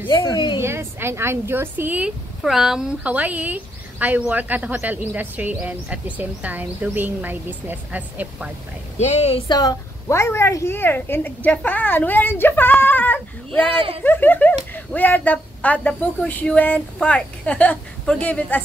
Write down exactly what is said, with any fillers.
Yay! Yes, and I'm Josie from Hawaii. I work at the hotel industry and at the same time doing my business as a part-time. Yay! So, why we are here in Japan? We are in Japan! Yes! We are, we are the, at the Fukushuen Park. Forgive it as